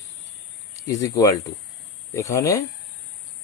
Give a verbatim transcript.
is equal to এখানে